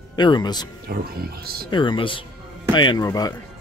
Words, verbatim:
Arumas. Arumas. Arumas. High-end robot.